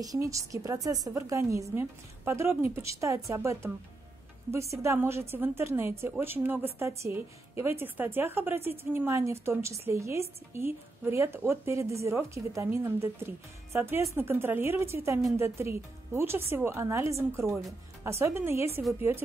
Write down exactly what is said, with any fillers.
химические процессы в организме. Подробнее почитайте об этом вы всегда можете в интернете, очень много статей. И в этих статьях, обратите внимание, в том числе есть и вред от передозировки витамином дэ три. Соответственно, контролировать витамин дэ три лучше всего анализом крови, особенно если вы пьете